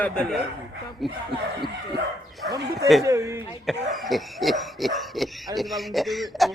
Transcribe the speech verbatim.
Bella.